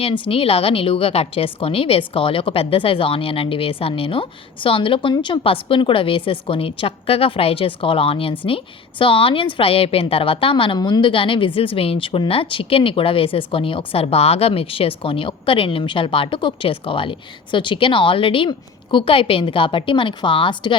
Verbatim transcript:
ఆనియన్స్ని ఇలాగా నిలువుగా కట్ చేసుకొని వేసుకోవాలి. ఒక పెద్ద సైజు ఆనియన్ అండి వేసాను నేను. సో అందులో కొంచెం పసుపుని కూడా వేసేసుకొని చక్కగా ఫ్రై చేసుకోవాలి ఆనియన్స్ని. సో ఆనియన్స్ ఫ్రై అయిపోయిన తర్వాత మనం ముందుగానే విజిల్స్ వేయించుకున్న చికెన్ని కూడా వేసేసుకొని ఒకసారి బాగా మిక్స్ చేసుకొని ఒక్క రెండు నిమిషాల పాటు కుక్ చేసుకోవాలి. సో చికెన్ ఆల్రెడీ కుక్ అయిపోయింది కాబట్టి మనకి ఫాస్ట్గా